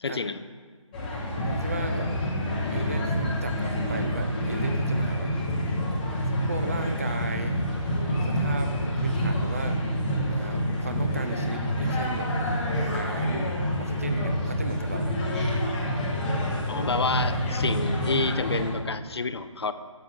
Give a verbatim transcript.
ก็จริงอ่ะที่ว่าแบบมีเรื่องจับไปแบบมีเรื่องจะพวกร่างกายสภาพพื้นฐานว่าความต้องการในชีวิตอย่างเช่นอาหารออกซิเจนเนี่ยเขาจะเหมือนกับเราแปลว่าสิ่งที่จำเป็นต่อการใช้ชีวิตของเขา